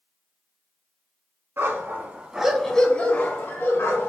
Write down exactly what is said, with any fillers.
(no speech)